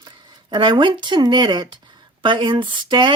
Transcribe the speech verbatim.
And I went to knit it, but instead